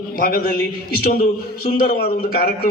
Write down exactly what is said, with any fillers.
ಭಾಗದಲ್ಲಿ ಇಷ್ಟೊಂದು ಸುಂದರವಾದ ಒಂದು ಕಾರ್ಯಕ್ರಮ